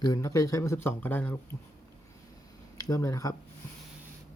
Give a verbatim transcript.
หรือนักเรียนใช้เบอร์สิบสองก็ได้นะลูกเริ่มเลยนะครับ